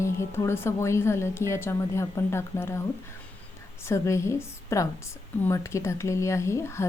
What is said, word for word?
हे थोडंसं बॉईल झालं की याच्यामध्ये आपण टाकणार आहोत सगळे हे स्प्राउट्स. मटकी टाकलेली आहे,